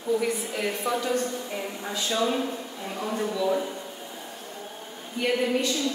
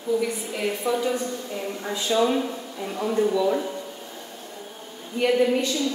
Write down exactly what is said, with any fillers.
whose uh, photos um, are shown um, on the wall. Here the mission